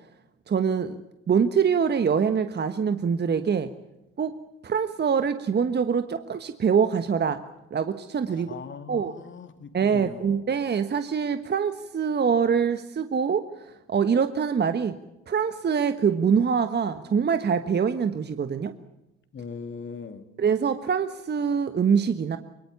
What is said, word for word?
저는 몬트리올에 여행을 가시는 분들에게 꼭 프랑스어를 기본적으로 조금씩 배워 가셔라라고 추천드리고 싶고, 아, 예, 그렇군요. 근데 사실 프랑스어를 쓰고 어, 이렇다는 말이 프랑스의 그 문화가 정말 잘 배어 있는 도시거든요. 오, 그래서 프랑스 음식이나